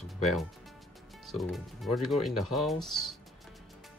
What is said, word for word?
well. So Rodrigo in the house.